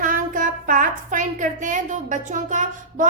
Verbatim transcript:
यहाँ का path find करते हैं तो बच्चों का बहुत